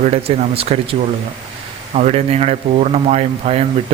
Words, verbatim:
അവിടത്തെ നമസ്കരിച്ചു കൊള്ളുക. അവിടെ നിങ്ങളെ പൂർണ്ണമായും ഭയം വിട്ടു